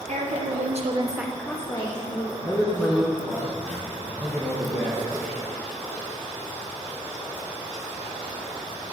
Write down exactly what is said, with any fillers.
Arabic Women Children's Back Cosplay.